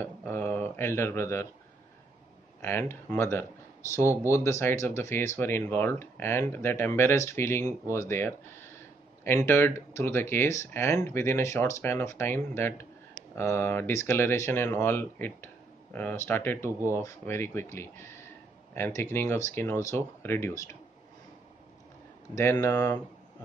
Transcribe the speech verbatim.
uh, elder brother and mother. So both the sides of the face were involved, and that embarrassed feeling was there, entered through the case, and within a short span of time that uh, discoloration and all, it uh, started to go off very quickly, and thickening of skin also reduced. Then uh,